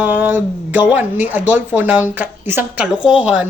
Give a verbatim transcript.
gawan ni Adolfo ng ka- isang kalokohan